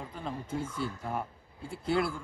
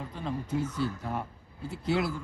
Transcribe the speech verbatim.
ಅಂತ ನಮ್ಗೆ ತಿಳಿಸಿ ಅಂತ ಇದು ಕೇಳಿದ್ರು